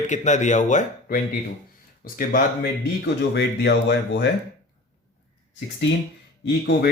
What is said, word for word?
कितना दिया हुआ है बाईस। उसके बाद में डी को जो वेट दिया हुआ है वो है सोलह, ई को वेट